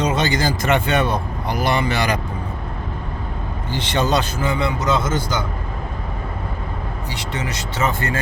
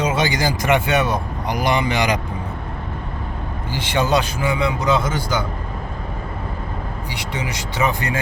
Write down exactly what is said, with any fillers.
Yorga giden trafiğe bak. Allah'ım yarabbim. İnşallah şunu hemen bırakırız da iş dönüş trafiğine